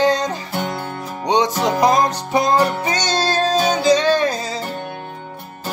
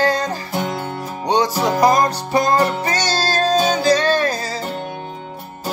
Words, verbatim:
What's the hardest part of being